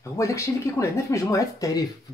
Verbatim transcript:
هو داكشي اللي كيكون عندنا في مجموعات التعريف.